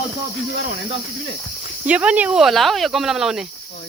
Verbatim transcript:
यो पनि ऊ होला हौ यो गमलामा लाउने